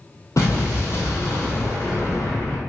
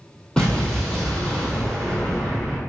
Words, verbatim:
(no speech)